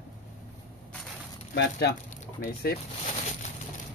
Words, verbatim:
ba trăm này ship